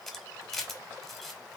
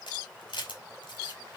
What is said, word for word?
(no speech)